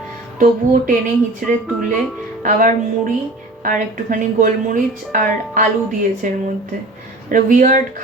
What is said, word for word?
তবুও টেনে হিচড়ে তুলে আবার মুড়ি আর একটুখানি গোলমরিচ আর আলু দিয়েছে এর মধ্যে। উইয়ার্ড